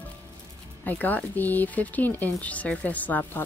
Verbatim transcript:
I got the fifteen inch Surface laptop